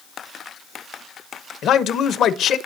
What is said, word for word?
And I'm to lose my chick